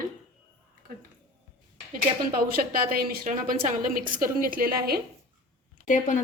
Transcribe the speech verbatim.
इथे आपण पाहू शकता आता हे मिश्रण आपण चांगलं मिक्स करून घेतलेलं आहे. ते आपण